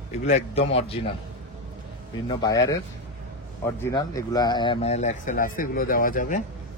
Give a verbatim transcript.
এগুলো একদম অরিজিনাল, বিভিন্ন বায়ারের অরিজিনাল। এগুলা এম এল এক্সেল আছে, এগুলো দেওয়া যাবে।